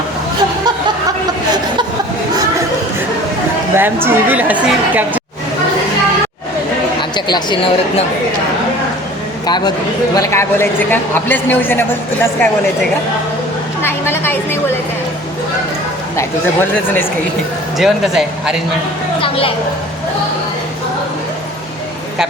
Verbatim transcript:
मॅमची reveal हसी capture. आमच्या क्लासचे नवरत्न काय बोल तुम्हाला काय बोलायचं का आपल्याच नियोजनाबद्दल तुलाच काय बोलायचं आहे का? नाही मला काहीच नाही बोलायचं आहे. नाही तुझं बोलतच नाहीस काही. जेवण कसं आहे? अरेंजमेंट चांगलं आहे. काय